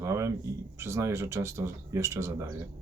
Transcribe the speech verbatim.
I przyznaję, że często jeszcze zadaję.